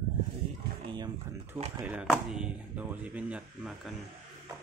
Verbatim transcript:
Đấy, anh em cần thuốc hay là cái gì đồ gì bên Nhật mà cần